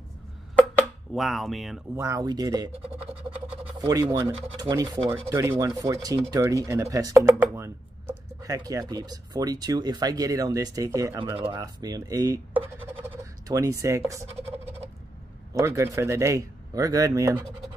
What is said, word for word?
Wow, man. Wow, we did it. forty-one, twenty-four, thirty-one, fourteen, thirty, and a pesky number one. Heck yeah, peeps. forty-two. If I get it on this ticket, I'm going to laugh, man. eight, twenty-six. We're good for the day. We're good, man.